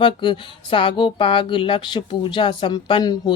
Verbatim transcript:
पक सागो पाग लक्ष्य पूजा संपन्न हो